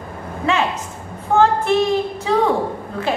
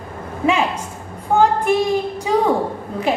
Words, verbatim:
Next, forty-two. Look at